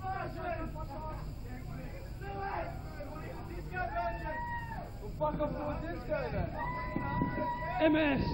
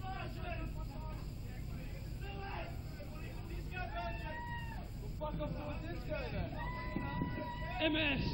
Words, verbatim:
Fuck up to this guy then. M S.